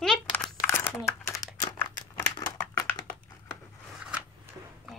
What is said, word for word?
snip, snip. There.